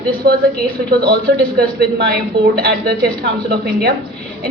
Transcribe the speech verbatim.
This was a case which was also discussed with my board at the Chess Council of India.